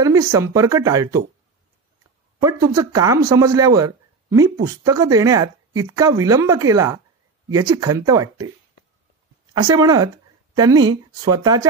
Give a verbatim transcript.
तर मी संपर्क टाळतो. पण तुमचं काम समजल्यावर मी पुस्तकं देण्यात इतका विलंब केला याची खंत वाटते. असे म्हणत त्यांनी स्वतःच्या